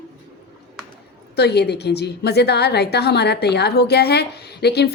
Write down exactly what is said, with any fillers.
तो ये देखें जी, मज़ेदार रायता हमारा तैयार हो गया है। लेकिन